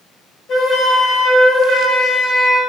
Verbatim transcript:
(no speech)